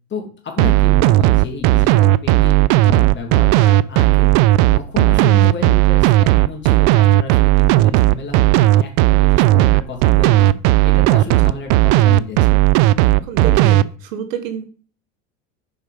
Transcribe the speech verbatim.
তো আপনার কি মনে হয় যে এই ডিজিটাল পেমেন্ট ব্যবহার আগে কখন আসলে মোবাইল ডিভাইসটা এমন ছিল যে আপনার আসলে ডিজিটাল ঝামেলা হলে একটা মানুষের কথা বলবেন, এটাতে আসলে ঝামেলাটা কতটা মিটেছে? এখন দেখেন শুরুতে কিন